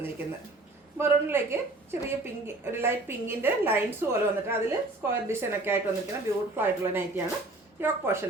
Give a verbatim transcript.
വന്നിരിക്കുന്നത്. മെറൂണിലേക്ക് ചെറിയ പിങ്ക്, ഒരു ലൈറ്റ് പിങ്കിൻ്റെ ലൈൻസ് പോലെ വന്നിട്ട് അതിൽ സ്ക്വയർ ഡിസൈൻ ഒക്കെ ആയിട്ട് വന്നിരിക്കുന്ന ബ്യൂട്ടിഫുൾ ആയിട്ടുള്ള നൈറ്റിയാണ്. Yoke portion